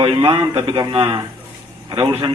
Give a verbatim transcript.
Imam, tapi karena ada urusan